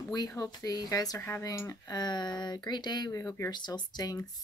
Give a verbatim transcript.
We hope that you guys are having a great day. We hope you're still staying